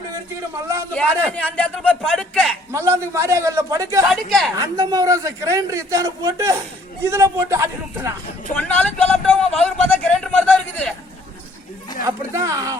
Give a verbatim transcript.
அந்த இடத்துல போய் படுக்க மல்லாந்துக்கு மாரியா படுக்க படுக்க அந்த மாதிரி கிரைண்டர் இத்தான போட்டு இதுல போட்டு ஆட்டி விட்டுறான். சொன்னாலும் சொல்லப்பட்டோம் அவர் பார்த்தா கிரைண்டர் மாதிரி தான் இருக்குது. அப்படித்தான்